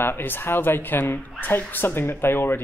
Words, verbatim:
is how they can take something that they already